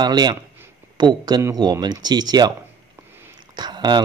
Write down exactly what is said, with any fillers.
他亮不跟我们计较，他